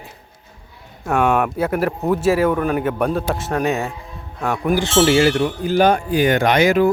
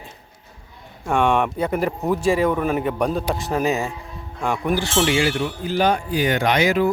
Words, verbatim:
ಯಾಕಂದರೆ ಪೂಜ್ಯರವರು ನನಗೆ ಬಂದ ತಕ್ಷಣವೇ ಕುಂದಿರಿಸ್ಕೊಂಡು ಹೇಳಿದರು, ಇಲ್ಲ ಈ ರಾಯರು